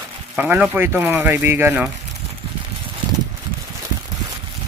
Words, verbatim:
Pang ano po ito mga kaibigan, no?